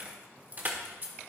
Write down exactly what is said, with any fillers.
(no speech)